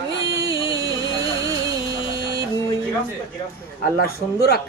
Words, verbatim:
আল্লাহ সুন্দর